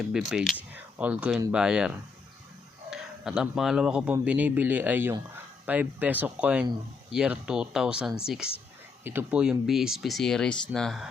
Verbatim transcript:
F B page, altcoin buyer. At ang pangalawa ko pong binibili ay yung five peso coin year two thousand six. Ito po yung B S P series na